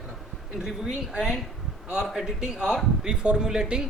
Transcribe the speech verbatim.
in reviewing and or editing or reformulating